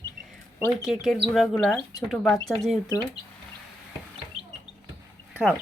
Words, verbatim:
ওই কেকের গুঁড়াগুলা ছোট বাচ্চা যেহেতু খাও